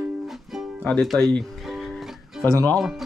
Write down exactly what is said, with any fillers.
A Adê tá aí fazendo aula.